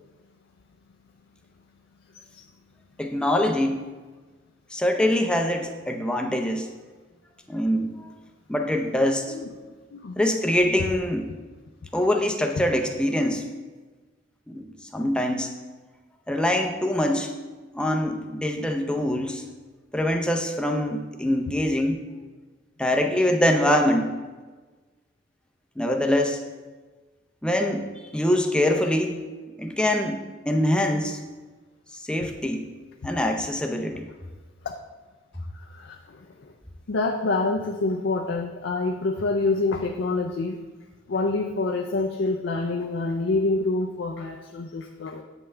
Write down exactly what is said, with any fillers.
Technology certainly has its advantages. I mean, but it does risk creating overly structured experience. Sometimes relying too much on digital tools prevents us from engaging directly with the environment. Nevertheless, when used carefully, it can enhance safety and accessibility. That balance is important. I prefer using technology only for essential planning and leaving room for natural discovery.